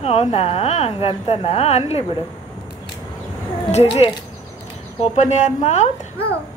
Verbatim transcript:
అవునా ಹಂಗಂತನಾ ಅನ್ಲಿ ಬಿಡು JJ open your mouth